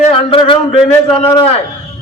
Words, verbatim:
Underground drainage जाणार आहे।